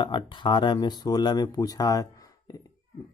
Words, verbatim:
अट्ठारह में, सोलह में पूछा है,